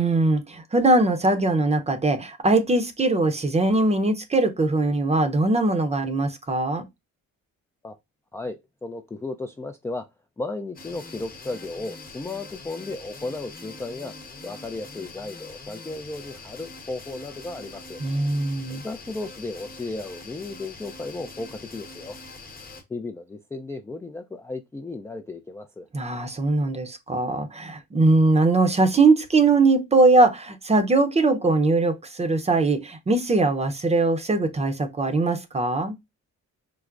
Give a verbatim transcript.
うん、普段の作業の中で アイティー スキルを自然に身につける工夫にはどんなものがありますか？あ、はい。その工夫としましては、毎日の記録作業をスマートフォンで行う習慣や、分かりやすいガイドを作業上に貼る方法などがあります。うーん。スタッフ同士で教え合うミニ勉強会も効果的ですよ。日々の実践で無理なく アイティー に慣れていけます。ああ、そうなんですか。うん、あの、写真付きの日報や作業記録を入力する際、ミスや忘れを防ぐ対策はありますか？